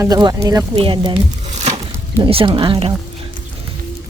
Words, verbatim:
Nagawa nila Kuya Dan noong isang araw.